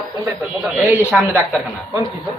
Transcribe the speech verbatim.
এই যে সামনে ডাক্তারখানা।